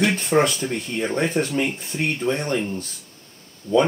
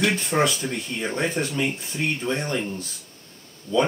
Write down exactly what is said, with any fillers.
Good for us to be here. Let us make three dwellings, one